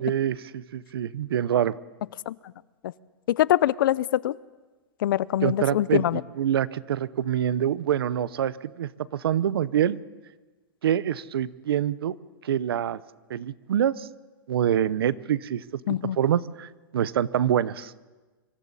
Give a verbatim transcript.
Sí, sí, sí, sí, bien raro. Aquí están. ¿Y qué otra película has visto tú que me ¿Qué recomiendas otra últimamente? película que te recomiende? Bueno, no, ¿sabes qué me está pasando, Magdiel? Que estoy viendo que las películas como de Netflix y estas Ujú. plataformas no están tan buenas.